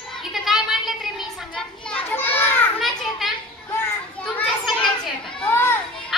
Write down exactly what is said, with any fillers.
इथं काय मांडलेत रे मी सांगा? कुणाचे आहेत? तुमच्या सगळ्याचे आहेत.